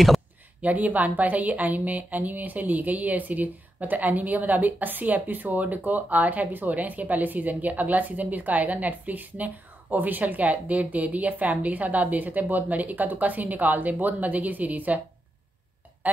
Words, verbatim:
यार ये one price है, ये एनिमे एनिमे से ली गई है सीरीज। मतलब एनिमे के मुताबिक अस्सी एपिसोड को आठ एपिसोड हैं इसके पहले सीजन के। अगला सीजन भी इसका आएगा। नेटफ्लिक्स ने ऑफिशियल डेट दे दी है। फैमिली के साथ आप देख सकते हैं। बहुत बड़े इक्का दुक्का सीन निकाल दे, बहुत मजे की सीरीज है।